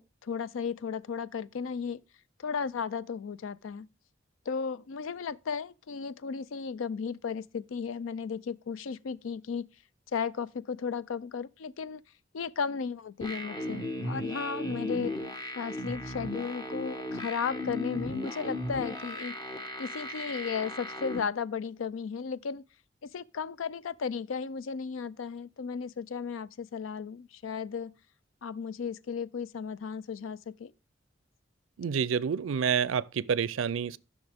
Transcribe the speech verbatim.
थोड़ा-सा ही थोड़ा-थोड़ा करके ना ये थोड़ा ज़्यादा तो हो जाता है। तो मुझे भी लगता है कि ये थोड़ी-सी गंभीर परिस्थिति है। मैंने देखिए कोशिश भी की कि चाय-कॉफ़ी को थोड़ा कम करूँ, लेकिन ये कम नहीं होती है मुझसे। और हाँ, मेरे अ, स्लीप शेड्यूल को खराब करने में मुझे लगता है कि इ इसी की अ, सबसे ज़्यादा बड़ी कमी है, लेकिन इसे कम करने का तरीका ही मुझे नहीं आता है। तो मैंने सोचा मैं आपसे सलाह लूँ, शायद आप मुझे इसके लिए कोई समाधान सुझा सकें। जी, ज़रूर, मैं आपकी परेशानी स